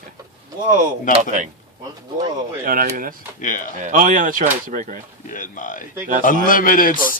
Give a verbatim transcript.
Whoa. Nothing. What's the Whoa. Oh, not even this? Yeah. yeah. Oh, yeah, that's right. It's a brake ride. Yeah, my. Unlimited